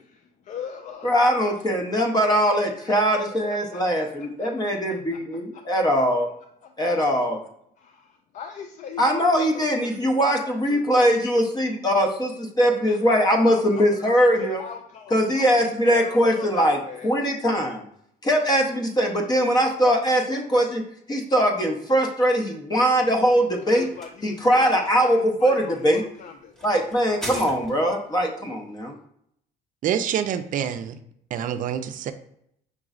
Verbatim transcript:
Bro, I don't care nothing about all that childish ass laughing. That man didn't beat me at all. At all. I ain't say I know he didn't. If you watch the replays, you'll see uh, Sister Stephanie is right. I must have misheard him because he asked me that question like twenty times. Kept asking me to say, but then when I started asking him questions, he started getting frustrated. He whined the whole debate. He cried an hour before the debate. Like, man, come on, bro. Like, come on now. This should have been, and I'm going to say,